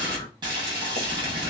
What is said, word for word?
(no speech)